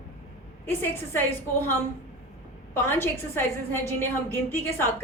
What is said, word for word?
इस एक्सरसाइज को हम पांच एक्सरसाइजेस हैं जिन्हें हम गिनती के साथ